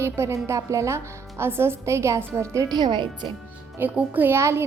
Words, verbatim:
येईपर्यंत आपल्याला असंच ते गॅसवरती ठेवायचे. एक उकळी आली